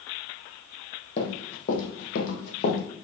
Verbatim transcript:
(no speech)